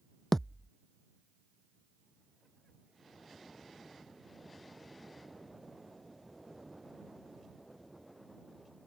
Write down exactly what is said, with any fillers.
(no speech)